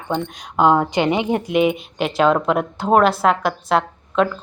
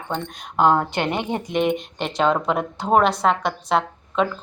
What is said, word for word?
आपण चणे घेतले, त्याच्यावर परत थोडासा कच्चा कट